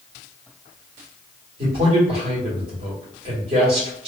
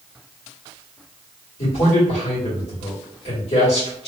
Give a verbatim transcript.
He pointed behind him at the boat and gasped